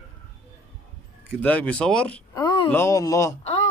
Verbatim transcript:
ده بيصور؟ اه لا والله. اه